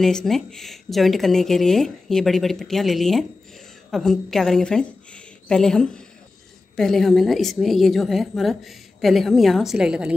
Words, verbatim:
इसमें जॉइंट करने के लिए ये बड़ी बड़ी पट्टियाँ ले ली हैं। अब हम क्या करेंगे फ्रेंड्स, पहले हम पहले हमें ना इसमें ये जो है हमारा, पहले हम यहाँ सिलाई लगा लेंगे।